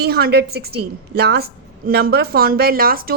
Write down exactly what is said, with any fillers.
three hundred sixteen. Last number found by last two